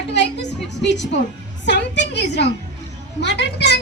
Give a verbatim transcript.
Activate the switchboard. Something is wrong. Mutton plant